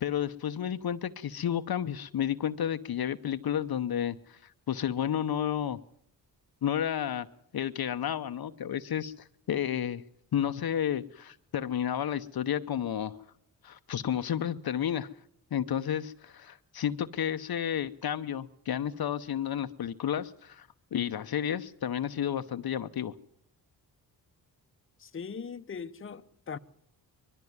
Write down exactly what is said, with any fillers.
pero después me di cuenta que sí hubo cambios, me di cuenta de que ya había películas donde pues el bueno no, no era el que ganaba, ¿no? Que a veces eh, no se terminaba la historia como, pues como siempre se termina. Entonces, siento que ese cambio que han estado haciendo en las películas y las series también ha sido bastante llamativo. Sí, de hecho,